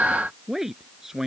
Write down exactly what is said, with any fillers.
Wait, Swain.